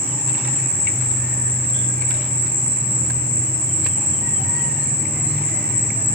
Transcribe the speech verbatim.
(no speech)